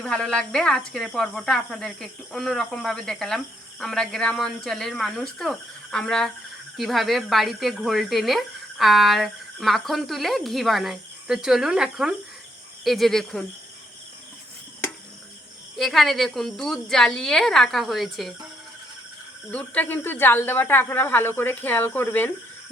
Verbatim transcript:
ভালো লাগবে। আজকের পর্বটা আপনাদেরকে একটু অন্যরকমভাবে দেখালাম। আমরা গ্রাম অঞ্চলের মানুষ, তো আমরা কিভাবে বাড়িতে ঘোল টেনে আর মাখন তুলে ঘি বানাই। তো চলুন এখন এই যে দেখুন, এখানে দেখুন দুধ জ্বালিয়ে রাখা হয়েছে। দুধটা কিন্তু জাল দেওয়াটা আপনারা ভালো করে খেয়াল করবেন,